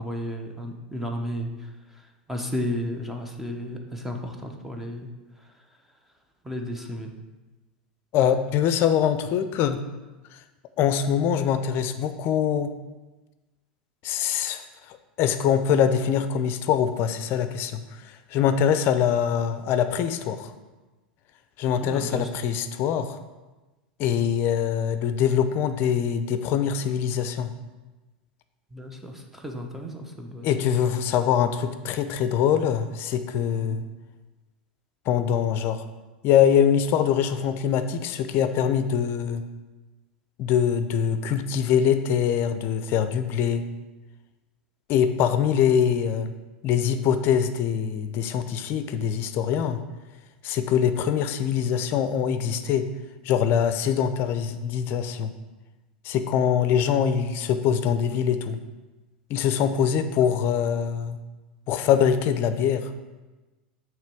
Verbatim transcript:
envoyer un- une armée assez, genre assez, assez importante pour les, pour les décimer. Euh, tu veux savoir un truc? En ce moment, je m'intéresse beaucoup. Est-ce qu'on peut la définir comme histoire ou pas? C'est ça la question. Je m'intéresse à la, à la préhistoire. Je Ah, m'intéresse à bien la sûr. préhistoire et euh, le développement des, des premières civilisations. Bien sûr, c'est très intéressant ce Et tu veux savoir un truc très très drôle, c'est que pendant genre, il y a, il y a une histoire de réchauffement climatique, ce qui a permis de, de, de cultiver les terres, de faire du blé. Et parmi les, euh, les hypothèses des, des scientifiques et des historiens, c'est que les premières civilisations ont existé, genre la sédentarisation. C'est quand les gens ils se posent dans des villes et tout. Ils se sont posés pour, euh, pour fabriquer de la bière.